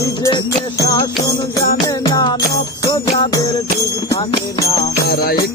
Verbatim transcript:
নিজেকে শাসন জানে না, নফস যাদের ঠিক থাকে না।